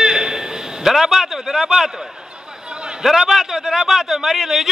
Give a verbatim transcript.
Дорабатывай, дорабатывай. Дорабатывай, дорабатывай, Марина, идет.